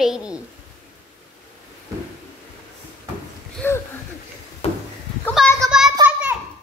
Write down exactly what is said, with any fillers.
Baby.